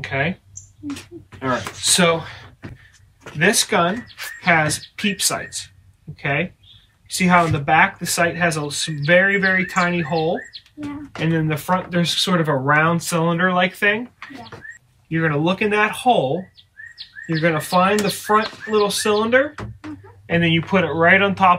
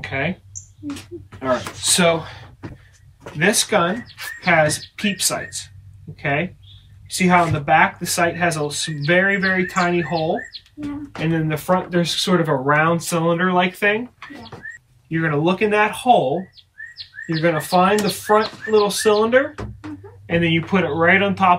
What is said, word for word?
Okay? All right, so this gun has peep sights, okay? See how in the back the sight has a very, very tiny hole? Yeah. And in the front there's sort of a round cylinder-like thing? Yeah. You're going to look in that hole, you're going to find the front little cylinder, mm-hmm. and then you put it right on top